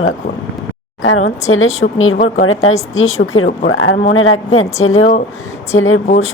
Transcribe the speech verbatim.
রাখুন, কারণ ছেলের সুখ নির্ভর করে তার স্ত্রীর সুখের উপর। আর মনে রাখবেন, ছেলেও ছেলের বউর